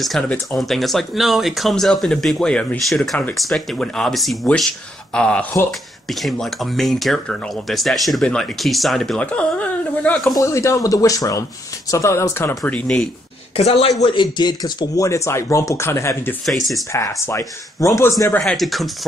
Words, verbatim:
is kind of its own thing. It's like, no, it comes up in a big way. I mean, you should have kind of expected when obviously Wish uh, Hook became like a main character in all of this. That should have been like the key sign to be like, oh, we're not completely done with the Wish Realm. So I thought that was kind of pretty neat. Because I like what it did, because for one, it's like Rumple kind of having to face his past. Like, Rumple has never had to confront